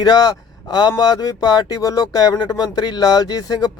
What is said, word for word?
Aam Aadmi party ਵੱਲੋਂ cabinet ਮੰਤਰੀ ਲਾਲਜੀਤ ਸਿੰਘ